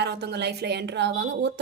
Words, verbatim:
ஒருத்தவங்க லைஃப்ல என்டர் ஆவாங்க. ஒருத்த